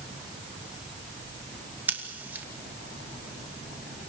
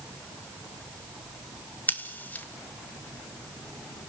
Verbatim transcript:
(no speech)